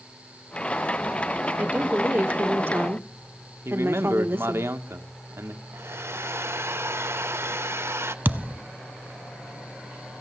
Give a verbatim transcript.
I do believe that in time. He remembered Marianka and the